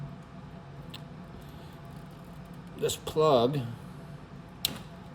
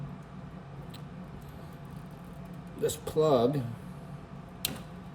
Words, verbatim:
this plug